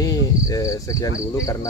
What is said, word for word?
Ini eh, sekian dulu karena